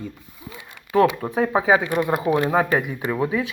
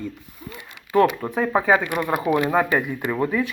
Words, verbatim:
Тобто цей пакетик розрахований на п'ять літрів водички.